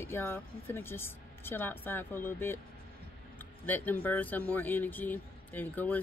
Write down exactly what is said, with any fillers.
Y'all, I'm finna just chill outside for a little bit, let them burn some more energy, and go in